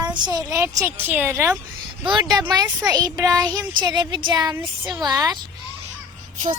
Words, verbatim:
şeyler çekiyorum. Burada Manisa İbrahim Çelebi Camisi var.